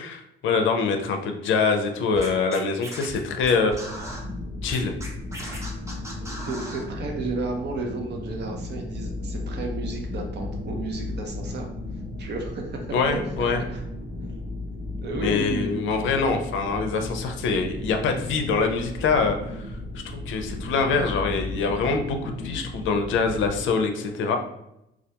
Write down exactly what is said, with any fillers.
Moi, j'adore me mettre un peu de jazz et tout euh, à la maison. Tu sais, c'est très euh, chill. C'est c'est très, généralement, les gens de notre génération, ils disent c'est très musique d'attente ou musique d'ascenseur. Tu vois? Ouais, ouais. Euh, Mais, Oui, mais en vrai, non. Enfin, dans les ascenseurs, c'est, il n'y a pas de vie. Dans la musique, là, euh, je trouve que c'est tout l'inverse. Genre, il y, a il y a vraiment beaucoup de vie, je trouve, dans le jazz, la soul, et cetera.